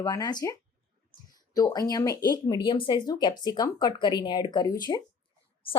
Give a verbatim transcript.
કરવાના છે. તો અહીંયા મેં એક મીડિયમ સાઇઝનું કેપ્સિકમ કટ કરીને એડ કર્યું છે.